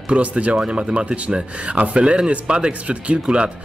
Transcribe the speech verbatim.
Proste działania matematyczne. A felerny spadek sprzed kilku lat